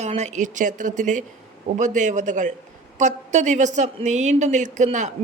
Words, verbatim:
ആണ് ഈ ക്ഷേത്രത്തിലെ ഉപദേവതകൾ. പത്ത് ദിവസം നീണ്ടു നിൽക്കുന്ന